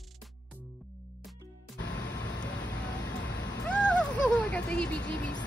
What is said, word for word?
Oh, I got the heebie-jeebies.